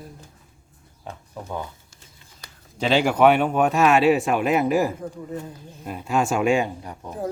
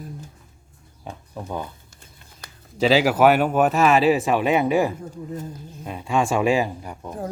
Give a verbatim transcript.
หลวงพ่อจะได้กับคอยหลวงพ่อท่าเด้อเสาแรงเด้อท่าเสาแรงครับผม